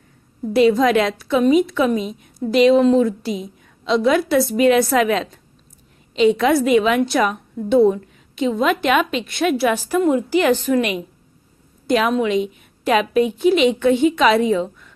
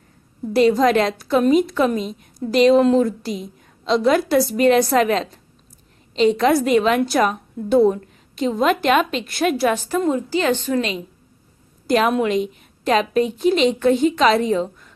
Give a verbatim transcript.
देव्हाऱ्यात कमीत कमी देवमूर्ती अगर तसबीर असाव्यात. एकाच देवांच्या दोन किंवा त्यापेक्षा जास्त मूर्ती असू नये. त्यामुळे त्यापैकी एकही कार्य